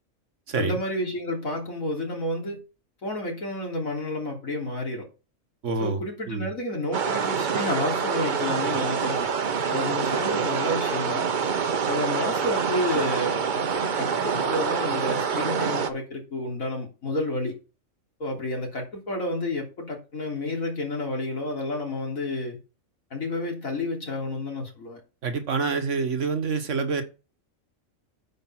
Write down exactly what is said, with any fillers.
அந்த சரி. மாரி விஷயங்கள் பார்க்கும்போது, நம்ம வந்து ஃபோன வைக்கணும்னு அந்த மனநெலைம அப்படியே மாறிரும். ஸோ ஓஹோ! குறிப்பிட்ட ம். நேரத்துக்கு இந்த நோட்டிஃபிகேஷனையும் ஆஃப் பண்ணி வைக்கலாமே நெனைக்கிறது. அது நீங்க சொன்னது நல்ல விஷயம் தான். அத மனச வந்து கட்டுப்படுத்துறது தான் இந்த ஸ்க்ரீன் டைம குறைக்கிறதுக்கு உண்டான முதல் வழி. ஸோ அப்படி அந்த கட்டுப்பாட வந்து எப்ப டக்குன்னு மீறுறதுக்கு என்னென்ன வழிகளோ, அதெல்லாம் நம்ம வந்து கண்டிப்பாவே தள்ளி வச்சாகணும்னு தான் நான் சொல்லுவேன். கண்டிப்பா. ஆனா இது இது வந்து சில பேர்